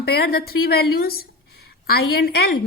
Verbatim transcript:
Compare the three values I and L.